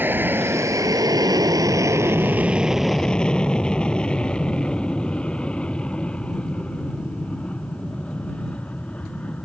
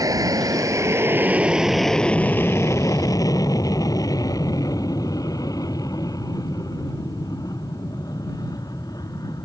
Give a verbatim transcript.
(no speech)